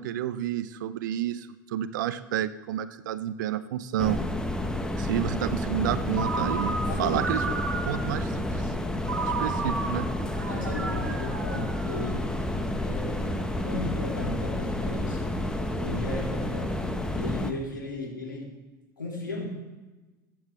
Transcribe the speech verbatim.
querer ouvir sobre isso, sobre tal aspecto, como é que você está desempenhando a função, se você está conseguindo dar conta e falar aqueles pontos mais específicos, né? É, ele, ele confia